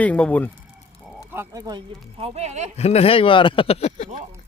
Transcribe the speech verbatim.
ปิ้งบ่บุญคักไอ้ก่อยเผาแป้เลยนั่นเองว่า